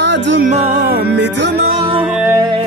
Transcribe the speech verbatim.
À demain, mais demain.